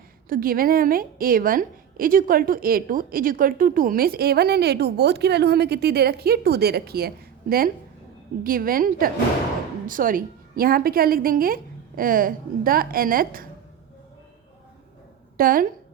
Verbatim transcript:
तो गिवन है हमें ए one is equal to A two is equal to to, means A one and A to both की value हमें कितनी दे रखी है, टू दे रखी है। देन गिवन सॉरी यहाँ पे क्या लिख देंगे, द nth टर्म